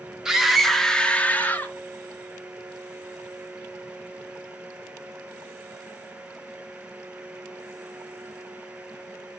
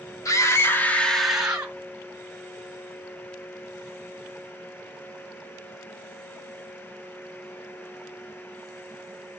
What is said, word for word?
(no speech)